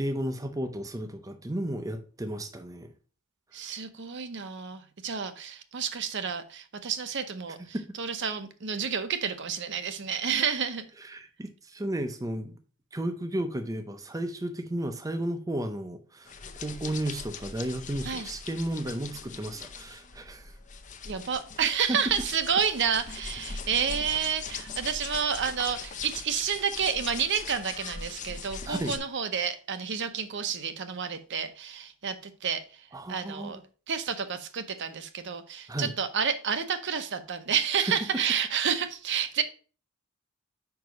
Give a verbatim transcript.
英語のサポートをするとかっていうのもやってましたね。すごいなあ。じゃあ、もしかしたら私の生徒もトールさんの授業を受けてるかもしれないですね。一応ね、その、教育業界で言えば最終的には最後の方はあの、高校入試とか大学入試はい。の試験問題も作ってました。やば。すごいな。ええ私も、あの、い一瞬だけ、今にねんかんだけなんですけど、高校はい。の方で、あの、非常勤講師に頼まれて、やってて、あの、あテストとか作ってたんですけど、あ、はい。ちょっと荒れ、荒れたクラスだったんでぜ